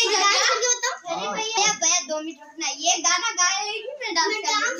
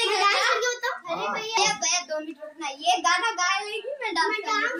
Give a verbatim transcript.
Dance करके बताओ। अरे भैया भैया दो मिनट रुकना, ये गाना गा लेगी मैं डांस